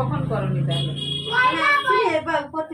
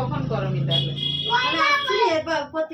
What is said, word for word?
কখন করনি তাহলে?